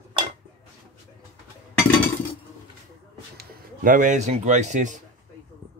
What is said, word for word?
No airs and graces.